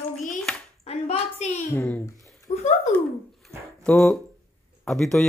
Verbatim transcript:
होगी अनबॉक्सिंग। तो अभी तो ये